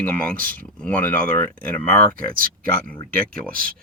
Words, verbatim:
amongst one another in America. It's gotten ridiculous.